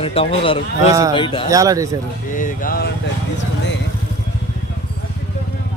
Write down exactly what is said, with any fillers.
ఎలా చేశారు? ఏది కావాలంటే తీసుకుని